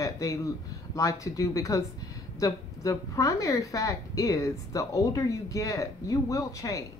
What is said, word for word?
that they like to do, because the the primary fact is the older you get, you will change.